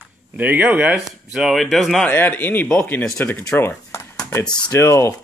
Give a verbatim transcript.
there you go, guys. So it does not add any bulkiness to the controller. It's still